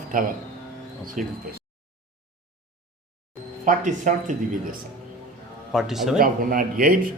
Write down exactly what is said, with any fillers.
Estaba on three points. forty-seventh division. forty-seven? Out of one hundred eight,